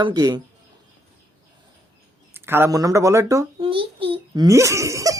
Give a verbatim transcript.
নাম কি? খালাম্মুর নামটা বলো একটু।